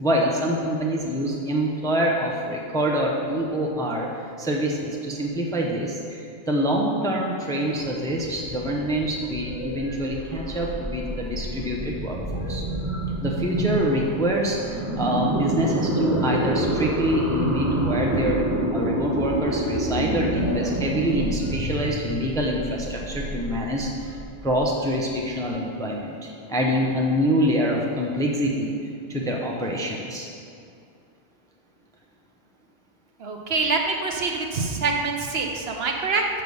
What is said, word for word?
While some companies use employer of record or E O R services to simplify this, the long term trend suggests governments will eventually catch up with the distributed workforce. The future requires uh, businesses to either strictly limit where their uh, remote workers reside or invest heavily in specialized legal infrastructure to manage cross jurisdictional employment, adding a new layer of complexity to their operations. Okay, let me proceed with segment six. Am I correct?